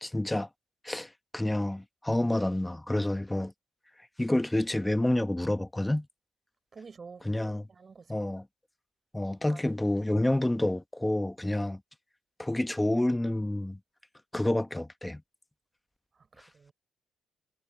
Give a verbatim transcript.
진짜 그냥 아무 맛 안 나. 그래서 이거 이걸 도대체 왜 먹냐고 물어봤거든? 보기 그냥 좋게 하는 거지 뭐. 어, 어, 딱히 뭐 영양분도 없고 그냥 보기 좋은 그거밖에 없대. 아, 그래.